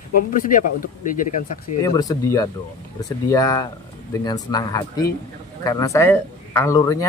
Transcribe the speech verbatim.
Bapak bersedia Pak untuk dijadikan saksi? Iya bersedia dong, bersedia dengan senang hati karena saya alurnya